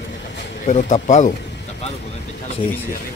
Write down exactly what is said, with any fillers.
Pero tapado. Tapado, con el techado. Sí, sí.